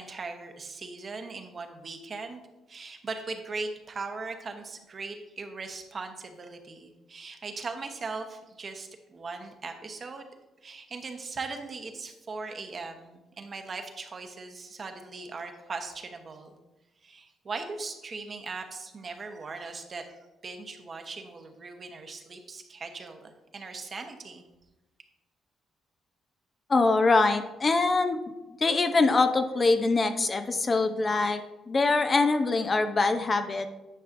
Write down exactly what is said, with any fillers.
entire season in one weekend. But with great power comes great irresponsibility. I tell myself just one episode, and then suddenly it's four a m, and my life choices suddenly are questionable. Why do streaming apps never warn us that binge watching will ruin our sleep schedule and our sanity? Oh, right. And they even autoplay the next episode like they are enabling our bad habit.